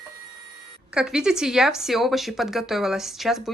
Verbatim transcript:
Как видите, я все овощи подготовила. Сейчас будем